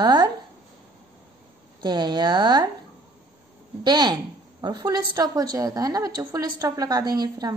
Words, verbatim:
there, then और full stop हो जाएगा, है ना बच्चों, फुल स्टॉप लगा देंगे फिर हम